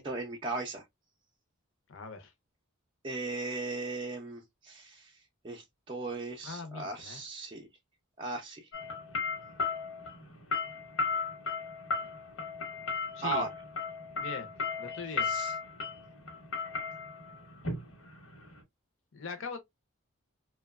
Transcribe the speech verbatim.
en mi cabeza. A ver. Eh, esto es ah, mira, así. ¿eh? Así. Sí. Ah. Bien, lo estoy viendo. La acabo